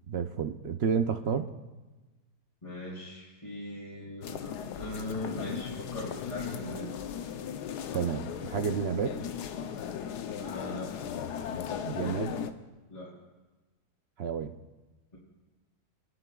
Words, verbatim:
زي الفل، ابتدي انت اختار. ماشي. في آه ماشي، فكرت في حاجة. تمام، الحاجة دي نبات؟ آه لا. جماد؟ لا. حيوان؟